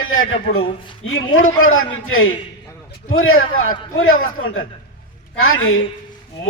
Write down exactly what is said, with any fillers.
వెళ్ళేటప్పుడు ఈ మూడు కూడా మించి తూరే తూరే వస్తూ ఉంటుంది. కానీ